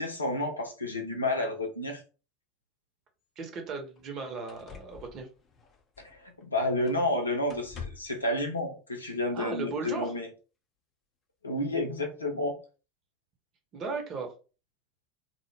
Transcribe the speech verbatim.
son nom parce que j'ai du mal à le retenir. Qu'est-ce que tu as du mal à retenir? Bah, le nom, le nom de ce- cet aliment que tu viens Ah, le de, de Boljour? nommer. Oui, exactement. D'accord.